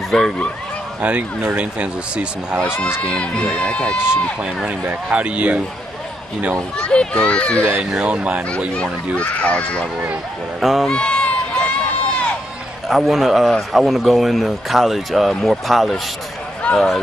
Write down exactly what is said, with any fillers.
Very good. I think Notre Dame fans will see some highlights from this game and be like, that guy should be playing running back. How do you, right. you know, go through that in your own mind of what you want to do at the college level or whatever? Um, I want to uh, I want to go into college uh, more polished. Uh,